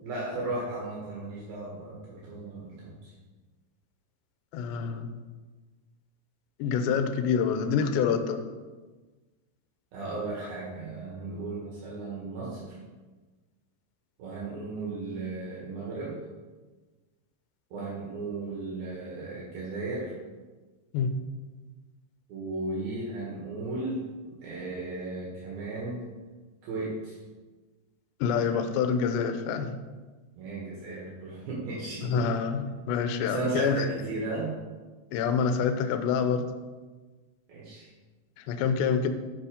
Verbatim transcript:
لا بالراحة عامة، ماليش دعوة بقى انت بتقول ولا ما بتقولش. آه، جزاءات كبيرة بقى، اديني اختيارات طب. هقول لك حاجة، هنقول مثلا مصر، وهنقول آه، المغرب، وهنقول آه، الجزائر، مم. وهنقول آه كمان كويت. لا، يبقى اختار الجزائر فعلا. هي الجزائر ماشي. آه ماشي يا بس انا عم ساعدتك كام. كتير ها. يا عم انا ساعدتك قبلها برضه. ماشي. احنا كام كام كده؟